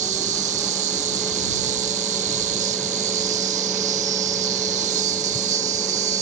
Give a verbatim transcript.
(no speech)